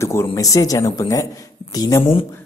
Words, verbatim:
இதுக்கு ஒரு மெசேஜ் அனுப்புங்க. தினமும்